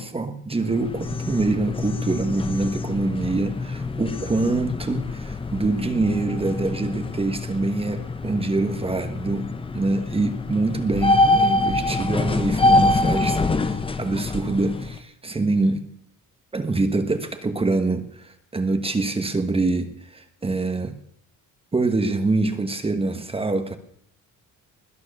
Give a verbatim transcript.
Só de ver o quanto mesmo a cultura movimenta a economia, o quanto do dinheiro das L G B T s também é um dinheiro válido, né? E muito bem investido. Aí foi uma festa absurda, sem nenhum. Eu não vi, até fiquei procurando é, notícias sobre é, coisas ruins que aconteceram no assalto,